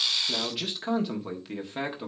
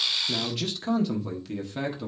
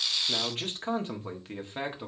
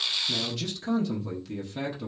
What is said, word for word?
Now, just contemplate the effect